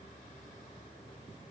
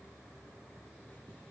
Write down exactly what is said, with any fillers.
(no speech)